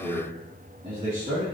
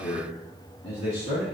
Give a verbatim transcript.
As they started